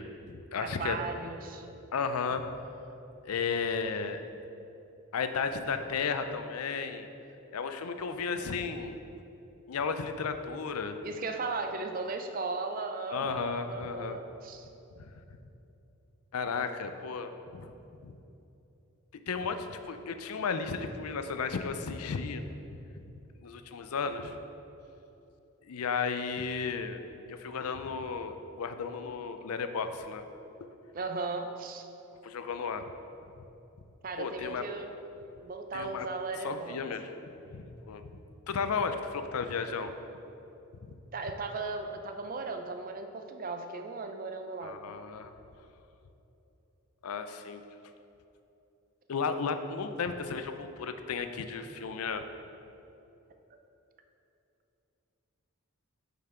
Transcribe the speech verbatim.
Acho que é. Vários. Aham. É. A Idade da Terra também. É um filme que eu vi assim, em aula de literatura. Isso que eu ia falar, que eles dão na escola. Aham, Amo. aham. Aham. Caraca, pô. Tem tem um monte, tipo, eu tinha uma lista de filmes nacionais que eu assisti nos últimos anos, e aí eu fui guardando no, guardando no Letterboxd, né? Aham. Fui jogando lá. Cara, eu Pô, tem tenho uma, que voltar tem a usar uma o que só via Letterboxd. mesmo. Pô. Tu tava onde que tu falou que tava viajando? Tá, eu tava, eu tava morando, tava morando em Portugal, fiquei um ano morando lá. Ah, ah, sim. Lá, lá não deve ter essa mesma cultura que tem aqui de filme. É?